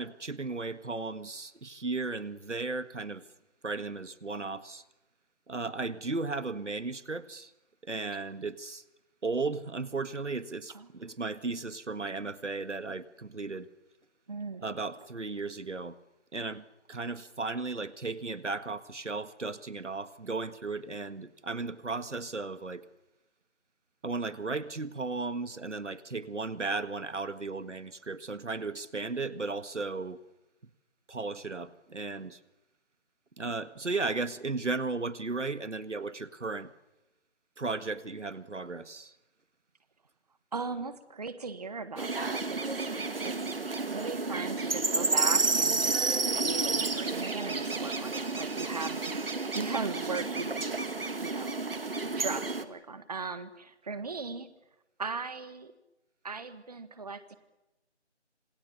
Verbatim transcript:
Kind of chipping away poems here and there, kind of writing them as one-offs. Uh, I do have a manuscript, and it's old, unfortunately. It's it's it's my thesis for my M F A that I completed about three years ago, and I'm kind of finally like taking it back off the shelf, dusting it off, going through it, and I'm in the process of like I want to like write two poems and then like take one bad one out of the old manuscript. So I'm trying to expand it, but also polish it up. And uh, so yeah, I guess in general, what do you write? And then yeah, what's your current project that you have in progress? Um, that's great to hear about that. It's really fun to just go back and just see what you've written again and just work on it. Like you have, you have work you just, you know, dropped to work on. Um, for me, I, I've been collecting